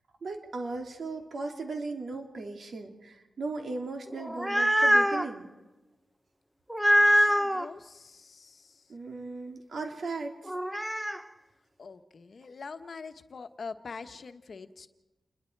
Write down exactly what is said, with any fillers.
but also possibly no patience, no emotional bond at the beginning. Emotional gross. Mm, or facts. Okay. Love marriage po- uh, passion fades.